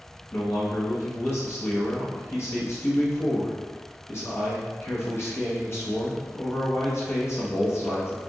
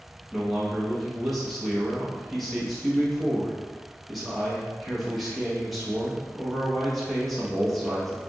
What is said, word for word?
No longer looking listlessly around, he stayed stooping forward, his eye carefully scanning the swarm over a wide space on both sides of him.